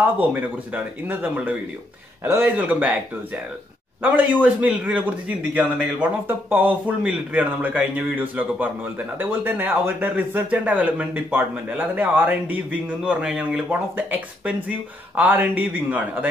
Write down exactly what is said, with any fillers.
ആ ബോംബിനെ കുറിച്ചിട്ടാണ് ഇന്നത്തെ നമ്മളുടെ video. Hello guys, welcome back to the channel. നമ്മളെ യു എസ് മിലിറ്ററിനെ കുറിച്ച് ചിന്തിക്കുകയാണെന്നുണ്ടെങ്കിൽ വൺ ഓഫ് ദ പവർഫുൾ മിലിറ്ററിയാണ് നമ്മൾ കഴിഞ്ഞ വീഡിയോസിലൊക്കെ പറഞ്ഞ പോലെ തന്നെ. അതേപോലെ തന്നെ അവരുടെ റിസർച്ച് ആൻഡ് ഡെവലപ്മെന്റ് ഡിപ്പാർട്ട്മെന്റ് അല്ല അതിന്റെ ആർ എൻ ഡി വിങ് എന്ന് പറഞ്ഞു കഴിഞ്ഞാൽ one of the expensive R N D wing ആണ്.